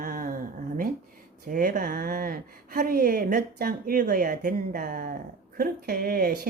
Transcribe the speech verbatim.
아멘. 제발 하루에 몇 장 읽어야 된다. 그렇게